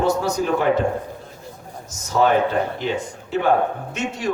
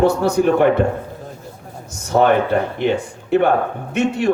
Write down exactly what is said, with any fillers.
প্রশ্ন ছিল কয়টা? ছয়টা। ইয়েস। এবার দ্বিতীয়